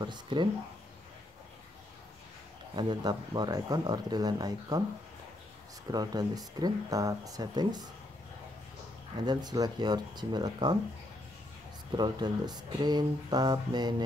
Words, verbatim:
power screen, and then tap more icon or three line icon. Scroll down the screen, tap settings, and then select your Gmail account. Scroll down the screen, tap manage